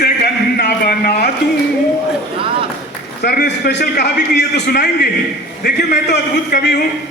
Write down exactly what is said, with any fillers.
गन्ना बना दूं। सर ने स्पेशल कहा भी कि ये तो सुनाएंगे ही। देखिए मैं तो अद्भुत कवि हूं।